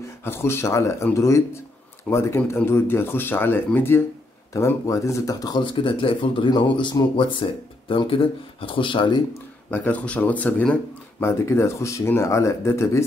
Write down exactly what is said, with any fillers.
هتخش على اندرويد، وبعد كلمه اندرويد دي هتخش على ميديا، تمام، وهتنزل تحت خالص كده هتلاقي فولدر هنا اهو اسمه واتساب، تمام كده، هتخش عليه. بعد كده هتخش على الواتساب هنا، بعد كده هتخش هنا على داتابيس.